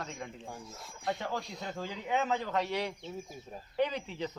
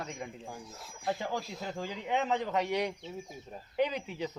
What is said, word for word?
ਦੀ guarantee ਦੇ। ਹਾਂਜੀ ਅੱਛਾ ਉਹ ਤੀਸਰੇ ਸੂਏ ਜਿਹੜੀ ਇਹ ਮੱਝ ਵਿਖਾਈ ਇਹ ਇਹ ਵੀ ਤੀਸਰਾ ਇਹ ਵੀ ਤੀਜੇ